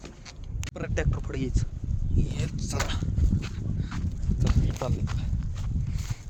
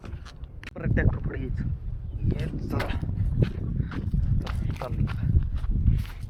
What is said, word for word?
परत ट्रॅक्टर पुढे घ्यायचं. हे चला चालले.